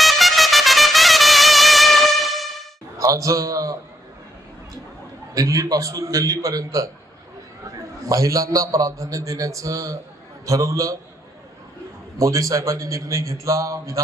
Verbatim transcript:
आज दिल्ली पासून गल्लीपर्यंत महिलांना प्राधान्य देण्याचं ठरवलं. मोदी साहेबांनी निर्णय घेतला. विधान